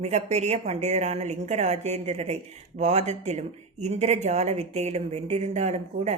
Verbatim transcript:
மிகப்பெரிய பண்டிதரான லிங்கராஜேந்திரரை வாதத்திலும் இந்திரஜால வித்தையிலும் வென்றிருந்தாலும் கூட